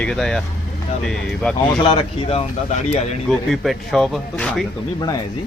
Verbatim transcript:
ਦੇਖਦਾ ਆ ਤੇ ਬਾਕੀ ਹੌਸਲਾ ਰੱਖੀਦਾ ਹੁੰਦਾ, ਦਾੜੀ ਆ ਜਾਣੀ। ਗੋਪੀ ਪੈਟ ਸ਼ਾਪ ਗੋਪੀ ਤੁਮੀ ਬਣਾਇਆ ਜੀ।